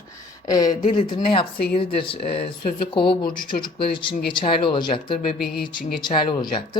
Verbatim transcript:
E, delidir, ne yapsa yeridir e, sözü Kova burcu çocukları için geçerli olacaktır. Bebeği için geçerli olacaktır.